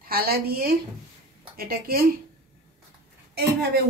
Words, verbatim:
থালা দিয়ে এটাকে এইভাবে